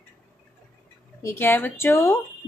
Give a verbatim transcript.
ये क्या है बच्चों?